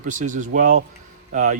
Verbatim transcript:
purposes as well. Uh,